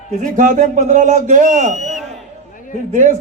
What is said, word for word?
किसी खाते में पंद्रह लाख गया, फिर देश